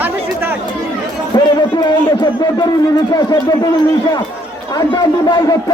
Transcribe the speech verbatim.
পরবর্তী রাউন্ডে শব্দ নিমিশা শব্দ নিমিশা আড্ডা বাইক